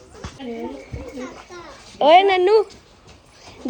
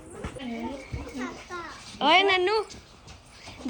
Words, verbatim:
ਓਏ ਨੰਨੂ